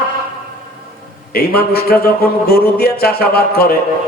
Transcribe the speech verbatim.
এই মানুষটা যখন গরু দিয়ে চাষাবাদ করে